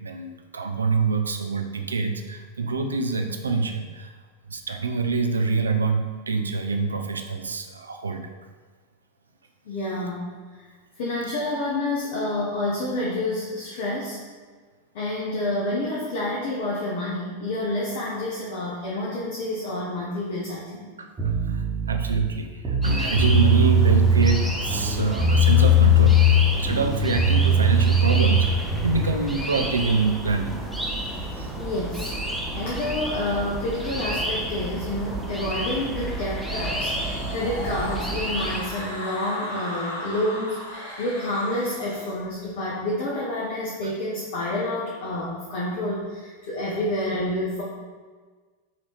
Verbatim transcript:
When compounding works over decades, the growth is exponential. Starting early is the real advantage uh, young professionals uh, hold. Financial awareness uh, also reduce stress, and uh, when you have clarity about your money, you're less anxious about emergencies or monthly bills, I think. Absolutely. Managing money well creates uh, a sense of control. Instead of reacting to financial problems, you become proactive in planning. Yes, and the uh, critical aspect is, you know, avoiding the debtors, credit cards, E M Is, and long uh, loans look harmless at first, but without awareness, they can spiral out uh, of control to everywhere, and you'll